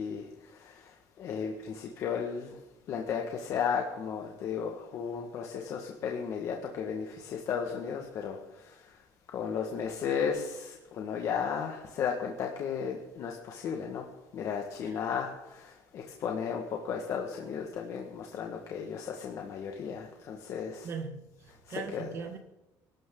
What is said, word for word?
Y en principio él plantea que sea, como te digo, un proceso súper inmediato que beneficie a Estados Unidos, pero con los meses uno ya se da cuenta que no es posible, ¿no? Mira, China expone un poco a Estados Unidos también, mostrando que ellos hacen la mayoría, entonces... Bueno, claro, efectivamente.